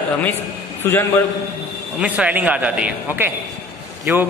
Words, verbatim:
Means सूजन means swelling आ जाती है। ओके, जो